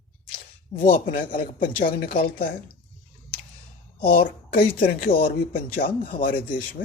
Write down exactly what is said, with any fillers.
वो अपना एक अलग पंचांग निकालता है और कई तरह के और भी पंचांग हमारे देश में